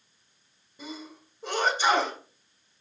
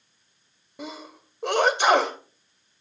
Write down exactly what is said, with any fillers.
(no speech)